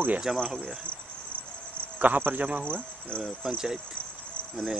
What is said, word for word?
हो गया जमा हो गया है। कहाँ पर जमा हुआ? पंचायत मैंने